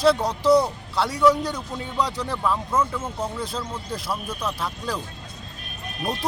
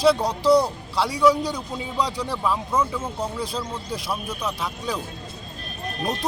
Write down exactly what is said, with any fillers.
গত কালীগঞ্জের উপনির্বাচনে বামফ্রন্ট এবং কংগ্রেসের মধ্যে সমঝোতা থাকলেও নতুন